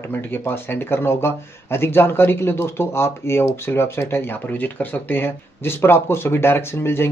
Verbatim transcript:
Department के पास send करना होगा। अधिक जानकारी के लिए दोस्तों आप ये ऑफिशियल वेबसाइट है यहाँ पर विजिट कर सकते हैं, जिस पर आपको सभी डायरेक्शन मिल जाएंगे।